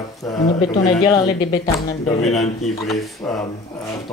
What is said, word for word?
Oni by to nedělali, kdyby tam nebyli. Dominantní vliv v